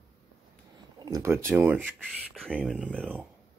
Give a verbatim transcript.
I put too much cream in the middle.